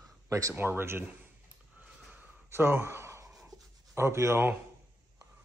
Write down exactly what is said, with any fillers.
makes it more rigid. So I hope you all